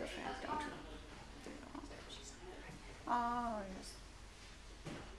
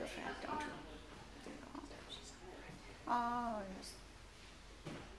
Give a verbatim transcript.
girlfriend, don't you? Oh, yes.